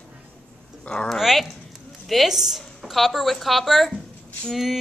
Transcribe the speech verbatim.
All right. All right. This copper with copper. Mm.